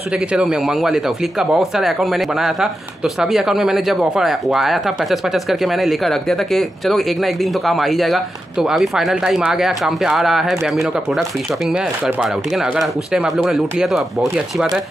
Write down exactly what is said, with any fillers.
सोचा कि चलो मैं मंगवा लेता हूँ। फ्लिक का बहुत सारा अकाउंट मैंने बनाया था, तो सभी अकाउंट में मैंने जब ऑफर आया था पचास पचास करके मैंने लेकर रख दिया था कि चलो एक ना एक दिन तो काम आ ही जाएगा। तो अभी फाइनल टाइम आ गया, काम पे आ रहा है, बैम्बिनो का प्रोडक्ट फ्री शॉपिंग में कर पा रहा हूँ, ठीक है ना। अगर उस टाइम आप लोगों ने लूट लिया तो अब बहुत ही अच्छी बात है,